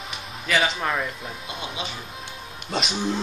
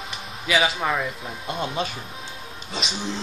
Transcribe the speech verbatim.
Yeah, that's Mario Flame. Oh, mushroom. Mushroom.